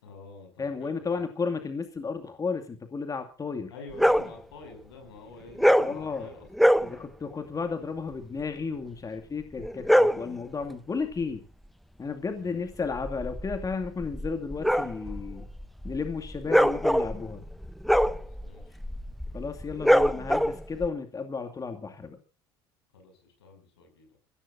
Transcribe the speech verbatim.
اه فاهم؟ طبعا. وان طبعا الكوره ما تلمس الارض خالص، انت كل ده على الطاير. ايوه على الطاير ده، ما هو ايه اه إذا كنت كنت بقعد اضربها بدماغي ومش عارف ايه، كانت كانت بتبقى الموضوع ممتع. بقول لك ايه، انا بجد نفسي العبها. لو كده تعالى نروح ننزلوا دلوقتي ن- نلموا الشباب ونروح نلعبوها. خلاص يلا بينا، انا هلبس كده ونتقابلوا على طول على البحر بقى. خلاص اشتغل بس واجيلك.